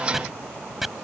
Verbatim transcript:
(no speech)